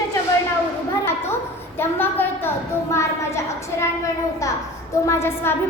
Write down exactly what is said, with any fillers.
वळणावर उभा राहतो तेव्हा कळतं तो मार माझ्या अक्षरांवर नव्हता, तो माझ्या स्वाभिमान